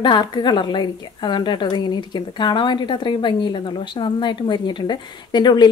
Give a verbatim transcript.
Dark കളറിലായിരിക്കുക. അതുകൊണ്ടായിട്ട് അതിങ്ങനെ ഇരിക്കുന്നത്. കാണാൻ വേണ്ടിയിട്ട് അത്രയും ഭംഗിയില്ലെന്നുള്ളൂ. പക്ഷെ നന്നായിട്ട് മരിഞ്ഞിട്ടുണ്ട്. ഇതിൻ്റെ ഉള്ളിൽ